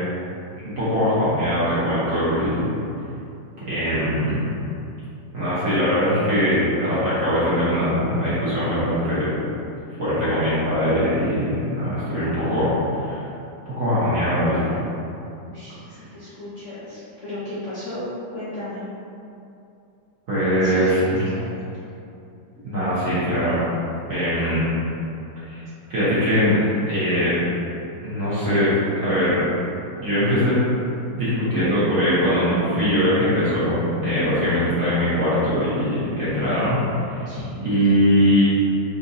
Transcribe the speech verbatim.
un poco más bajoneado en cuanto al ruido. Em, nada, sí, la verdad es que nada, acabo de tener una, una discusión bastante fuerte con mis padres y nada, estoy un poco, un poco bajoneado de esto. Sí, se te escuchas. ¿Pero qué pasó? Cuéntame. Pues Específicamente. nada, sí, claro. Em, Fíjate que, eh, no sé, a ver, yo empecé discutiendo porque cuando no fui yo el que empezó, eh, básicamente estaba en mi cuarto y entraron. Sí. Y